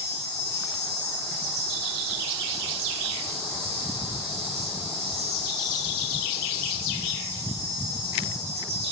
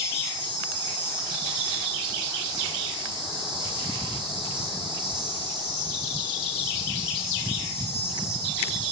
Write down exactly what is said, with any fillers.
(no speech)